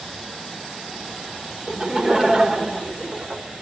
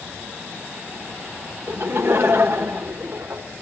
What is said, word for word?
(no speech)